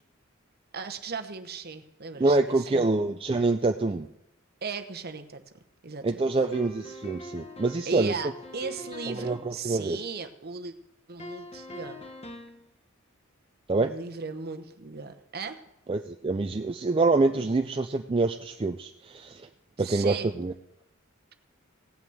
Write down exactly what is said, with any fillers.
Acho que já vimos, sim. Não é Lembras-te com desse filme? aquele Channing Tatum. É com o Channing Tatum, Então já exatamente. vimos esse filme, sim. Mas isso, olha, Yeah. só Esse para uma livro, próxima vez. sim, o livro é muito melhor. Está O bem? livro é muito melhor. Hã? Pois, é, mas, sim, normalmente os livros são sempre melhores que os filmes. Para quem gosta de Sim. ler.